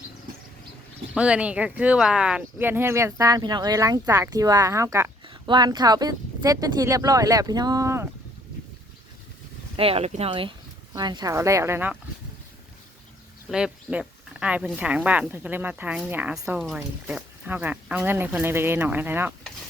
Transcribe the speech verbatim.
มื้อนี้ก็คือว่าเวียนเฮือนเวียนซ่านพี่น้องเอ้ยหลังจากที่ว่าเฮากะหว่านข้าวไปเสร็จเป็นทีเรียบร้อยแล้วพี่น้องแล้วเลยพี่น้องเอ้ยหว่านข้าวแล้วเลยเนาะเลยแบบอายเพิ่นข้างบ้านเพิ่นก็เลยมาทางหญ้าซอยแบบเฮากะเอาเงินในเพิ่นเล็กๆน้อยๆเลยเนาะ